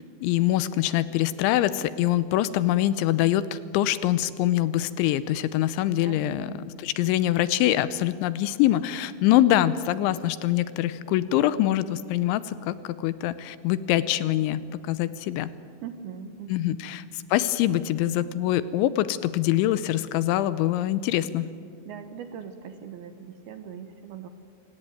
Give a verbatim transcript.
и мозг начинает перестраиваться, и он просто в моменте выдает то, что он вспомнил быстрее. То есть это на самом деле с точки зрения врачей абсолютно объяснимо. Но да, согласна, что в некоторых культурах может восприниматься как какое-то выпячивание, показать себя. Мгм. Спасибо тебе за твой опыт, что поделилась, рассказала, было интересно. Да, тебе тоже спасибо за эту беседу и всего доброго.